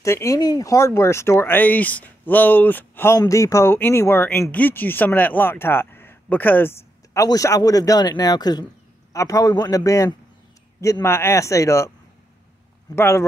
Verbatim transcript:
to any hardware store, Ace, Lowe's, Home Depot, anywhere, and get you some of that Loctite. Because I wish I would have done it now, because I probably wouldn't have been getting my ass ate up by the